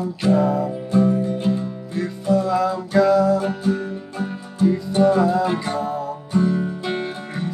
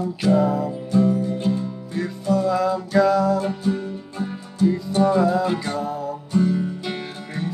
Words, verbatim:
I'm gone, before I'm gone, before I'm gone.